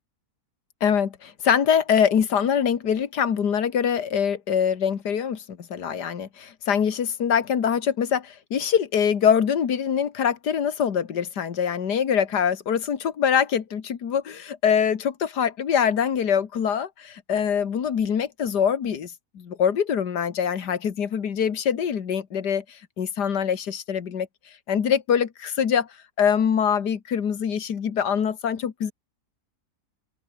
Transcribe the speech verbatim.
Evet. Sen de, eee, insanlara renk verirken bunlara göre, eee, eee, renk veriyor musun mesela? Yani, sen yeşilsin derken daha çok mesela yeşil, eee, gördüğün birinin karakteri nasıl olabilir sence? Yani, neye göre karar verirsin? Orasını çok merak ettim çünkü bu, eee, çok da farklı bir yerden geliyor kulağa. Eee, bunu bilmek de zor bir is zor bir durum bence. Yani, herkesin yapabileceği bir şey değil renkleri insanlarla eşleştirebilmek. Yani, direkt böyle kısaca, eee, mavi, kırmızı, yeşil gibi anlatsan çok güz